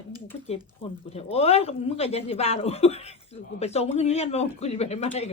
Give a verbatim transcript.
กูก็เจ็บคนกูแถวโอ๊ยมึงก็ยังสิบ้าหรอกูไปส่งมึงเงี้ยนมากูจะไปไหม